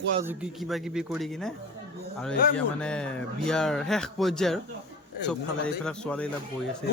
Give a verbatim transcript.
কোৱা জুকি কিবা কিবি কৰি কিনে আৰু এতিয়া মানে বিয়াৰ শেষ পৰ্যায়ৰ চবফালে এইফালে ছোৱালীবিলাক বহি আছে।